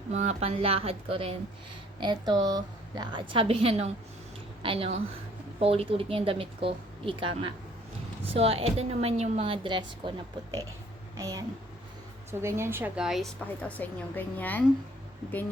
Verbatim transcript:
mga panlakad ko rin. Ito, lakad. Sabi nga nung, ano, paulit-ulit yung damit ko. Ika nga. So, ito naman yung mga dress ko na puti. Ayan. So, ganyan siya guys. Pakita ko sa inyo. Ganyan. Ganyan.